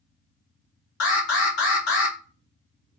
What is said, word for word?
(no speech)